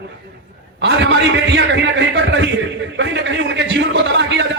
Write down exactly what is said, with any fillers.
आज हमारी बेटियां कहीं ना कहीं कट रही है, कहीं ना कहीं उनके जीवन को तबाह किया जा